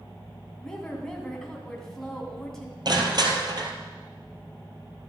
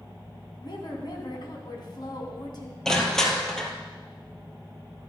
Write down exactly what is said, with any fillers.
River, river, outward flow, or to